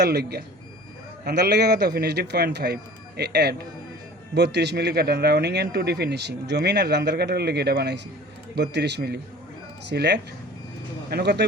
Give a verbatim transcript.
লইগা আন্দার লইগা কত finish deep point five এ add বত্রিশ মিলি কাটান rounding and two D finishing জমিন আর রান্দার কাটার লইগা এটা বানাইছি বত্রিশ মিলি সিলেক্ট এনে কত